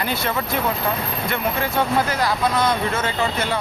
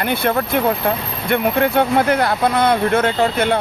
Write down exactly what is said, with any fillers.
आणि शेवटची गोष्ट, जे मोकरे चौकमध्ये आपण व्हिडिओ रेकॉर्ड केला